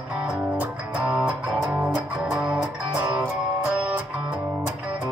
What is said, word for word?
(no speech)